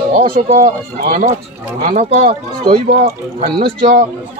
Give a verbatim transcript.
अशोक मानक मानक चैव धान्यश्च